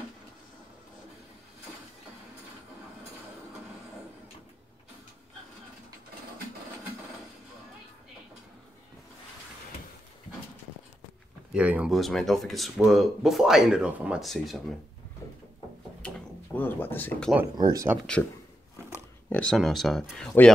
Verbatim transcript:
Yeah, young boys, man, don't forget to, well, before I end it off, I'm about to say something. What was I about to say? Claudia mercy, I've been tripping. Yeah, sun outside. Oh, yeah.